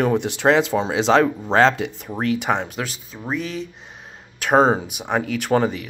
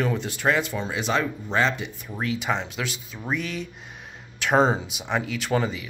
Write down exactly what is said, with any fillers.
with this transformer is I wrapped it three times. There's three turns on each one of these.